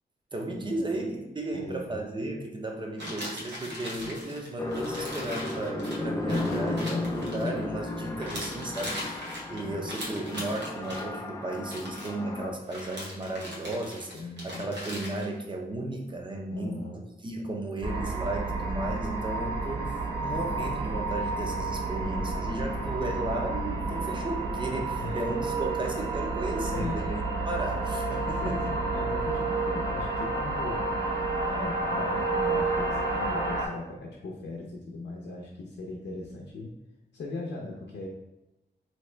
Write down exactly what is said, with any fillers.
Então me diz aí o que tem aí para fazer, o que, que dá para me conhecer, porque eu mesmo não estou esperando para me ajudar, umas dicas assim, sabe? E eu sei que o norte, o norte do país, eles têm aquelas paisagens maravilhosas, aquela culinária que é única, né? Ninguém cozinha como eles lá e tudo mais, então eu tô morrendo de vontade de ter essas experiências. E já que tu é lá, tu fechou, porque é um dos locais que eu quero conhecer, né? Parar. Para pegar tipo férias e tudo mais, eu acho que seria interessante você viajar, né? Porque